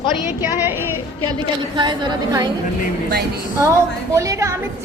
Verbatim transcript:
और ये क्या है, ये क्या लिखा लिखा है जरा दिखाएंगे। ओ बोलिएगा अमित।